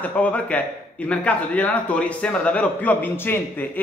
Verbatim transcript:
proprio perché il mercato degli allenatori sembra davvero più avvincente e